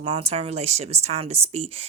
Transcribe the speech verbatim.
long-term relationship, it's time to speak.